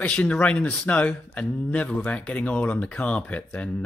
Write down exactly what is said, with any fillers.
especially in the rain and the snow, and never without getting oil on the carpet, then